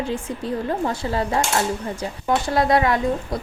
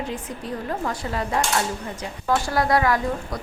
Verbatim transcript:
Recipe হলো মশলাদার আলু ভাজা। মশলাদার আলুর